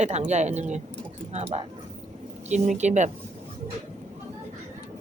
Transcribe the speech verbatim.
ไอ้ถังใหญ่อันนึงไงหกสิบห้าบาทกินไปกินแบบ